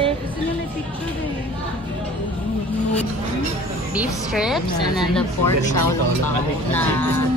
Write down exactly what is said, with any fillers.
Beef strips and then the pork sao long bao na